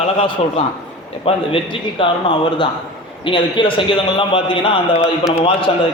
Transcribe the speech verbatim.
அழகாக சொல்கிறான். எப்போ அந்த வெற்றிக்கு காரணம் அவர் தான். நீங்கள் அது கீழே சங்கீதங்கள்லாம் பார்த்தீங்கன்னா அந்த இப்போ நம்ம வாட்ச் அந்த